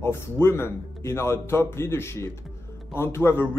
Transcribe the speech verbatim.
of women in our top leadership and to have a